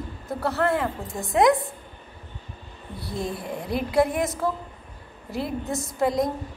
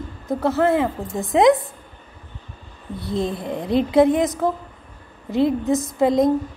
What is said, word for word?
तो कहाँ है आपको, दिस इज ये है, रीड करिए इसको, रीड दिस स्पेलिंग।